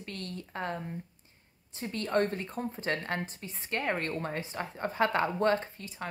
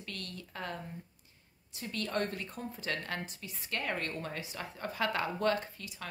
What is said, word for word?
be um, to be overly confident and to be scary almost. I, I've had that at work a few times